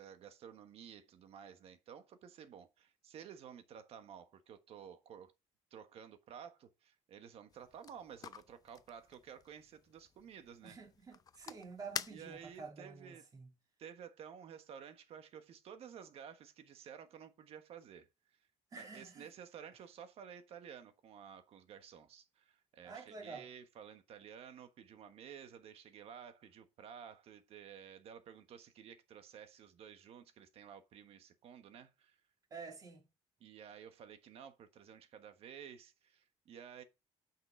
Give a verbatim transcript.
a gastronomia e tudo mais, né? Então eu pensei, bom, se eles vão me tratar mal porque eu tô trocando o prato, eles vão me tratar mal, mas eu vou trocar o prato que eu quero conhecer todas as comidas, né? Sim, não dá pra pedir pra cada um teve, assim. Teve até um restaurante que eu acho que eu fiz todas as gafes que disseram que eu não podia fazer. Esse, nesse restaurante eu só falei italiano com, a, com os garçons. É, ah, cheguei falando italiano, pedi uma mesa, daí cheguei lá, pedi o prato, e é, dela perguntou se queria que trouxesse os dois juntos, que eles têm lá o primo e o segundo, né? É, sim. E aí eu falei que não, por trazer um de cada vez. E aí